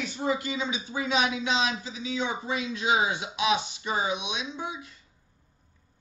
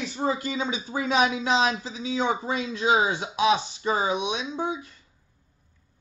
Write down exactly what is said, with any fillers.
Base rookie number to three ninety-nine for the New York Rangers, Oscar Lindberg.